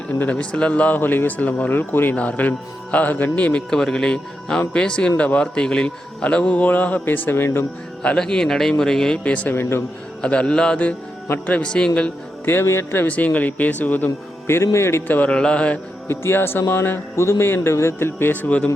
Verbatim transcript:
என்று நபி ஸல்லல்லாஹு அலைஹி வஸல்லம் அவர்கள் கூறினார்கள். ஆக கண்ணியமிக்கவர்களே, நாம் பேசுகின்ற வார்த்தைகளில் அளவுகோலாக பேச வேண்டும், அழகிய நடைமுறையை பேச வேண்டும். அது அல்லாது மற்ற விஷயங்கள், தேவையற்ற விஷயங்களை பேசுவதும், பெருமை அடித்தவர்களாக வித்தியாசமான புதுமை என்ற விதத்தில் பேசுவதும்